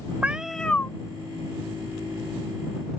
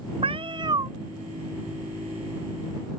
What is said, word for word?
(no speech)